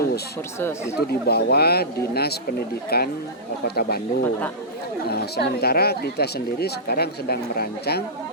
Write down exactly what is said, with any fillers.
Kursus. Itu di bawah Dinas Pendidikan Kota Bandung. Kota. Nah, sementara kita sendiri sekarang sedang merancang